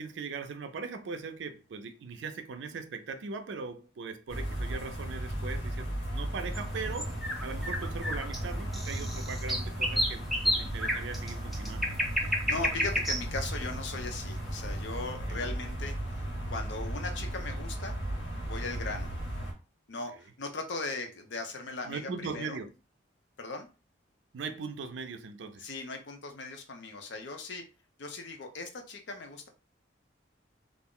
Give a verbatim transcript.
tienes que llegar a ser una pareja. Puede ser que pues iniciaste con esa expectativa, pero pues por X o Y razones después dices, no pareja, pero a lo mejor conservo la amistad, ¿no? Porque hay otro background de cosas que pues, me interesaría seguir continuando. No, fíjate que en mi caso yo no soy así. O sea, yo realmente cuando una chica me gusta, voy al grano. No, no trato de, de hacerme la amiga no hay puntos primero. Medios. ¿Perdón? No hay puntos medios entonces. Sí, no hay puntos medios conmigo. O sea, yo sí, yo sí digo, esta chica me gusta.